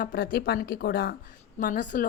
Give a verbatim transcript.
ప్రతి పనికి కూడా మనసులో